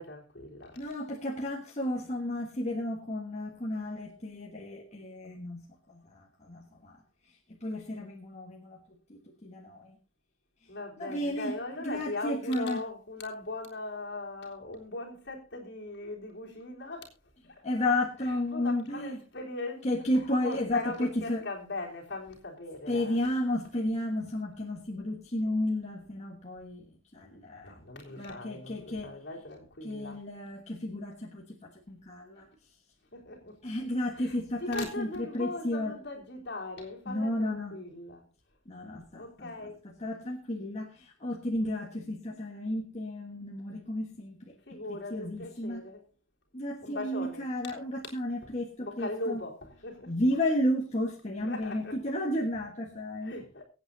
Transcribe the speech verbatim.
tranquilla. No, perché a pranzo insomma si vedono con, con Ale, Tere e non so cosa, cosa insomma, e poi la sera vengono, vengono tutti, tutti da noi. Va bene, Va bene. Dai, allora grazie, ti auguro una buona, un buon set di, di cucina. Esatto, una buona esperienza. Che, che poi, esatto, poi ti esca bene, fammi sapere. Speriamo, speriamo insomma che non si bruci nulla, se no poi cioè, no, il, che, che, che, che, il, che figuraccia poi ci faccia con Carla. Eh, grazie, sei stata sempre preziosa. Non ti agitare, no, no, tranquilla. No, no, sta, okay. sta, sta, sta tranquilla. Oh, ti ringrazio, sei stata veramente un amore come sempre. Figurati, preziosissima. Grazie mille cara, un bacione, a presto, presto. Viva il lupo, speriamo bene, tutta la giornata, sai.